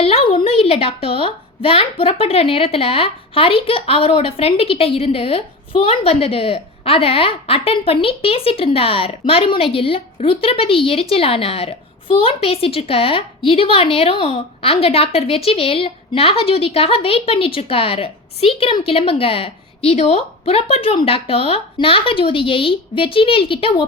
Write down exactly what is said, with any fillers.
எல்லாம் ஒன்றும் இல்லை டாக்டர். வேன் புறப்படுற நேரத்தில் ஹரிக்கு அவரோட ஃப்ரெண்டு கிட்ட இருந்து ஃபோன் வந்தது. அதை அட்டன் பண்ணி பேசிட்டு இருந்தார். மறுமுனையில் ருத்ரபதி எரிச்சலானார். ஃபோன் பேசிட்டு இருக்க இதுவா நேரம்? அங்க டாக்டர் வெற்றிவேல் நாகஜோதிக்காக வெயிட் பண்ணிட்டு இருக்கார். சீக்கிரம் கிளம்புங்க. இதோ புறப்படுறோம் டாக்டர். நாகஜோதியை வெற்றிவேல் கிட்ட